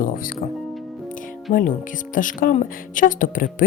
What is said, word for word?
Малюнки з пташками часто приписують